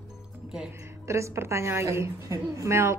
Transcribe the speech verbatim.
Oke. Okay. Terus pertanyaan lagi. Mel